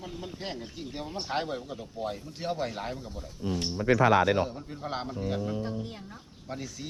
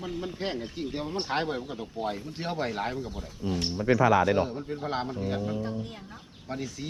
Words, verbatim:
มันมันแพงจริงแต่ว่ามันขายบ่อยมันก็ต้องปล่อยมันเสียเอาไปหลายมันก็บ่ได้อืมมันเป็นภาระได้เนาะมันเป็นภาระมันเกิดมันวันนี้สี